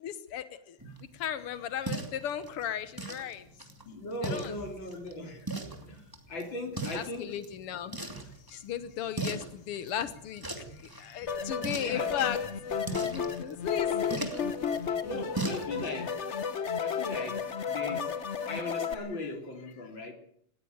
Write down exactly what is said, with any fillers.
This uh, we can't remember that means they don't cry. She's right. No, They no, don't. no, no. I think I Ask a think lady now. She's going to tell you yesterday, last week, uh, today, in fact. Please. no. I feel like I feel like there's. I understand where you're coming from, right?